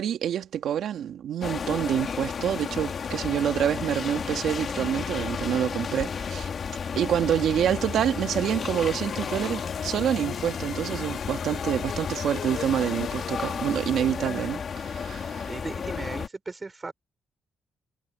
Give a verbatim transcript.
y ellos te cobran un montón de impuestos. De hecho, qué sé yo, la otra vez me armé un P C virtualmente, obviamente no lo compré. Y cuando llegué al total me salían como doscientos dólares solo en impuestos. Entonces es bastante, bastante fuerte el tema del impuesto acá. Bueno, inevitable, ¿no? Dime, ¿ese P C